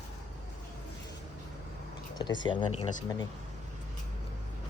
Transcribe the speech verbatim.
จะได้เสียเงินอีกแล้วใช่ไหมนี่